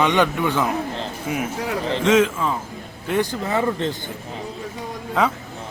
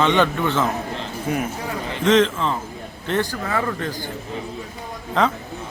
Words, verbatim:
നല്ല അടിപൊളി സാധനം ഇത് ആ ടേസ്റ്റ് വേറൊരു ടേസ്റ്റ് ആ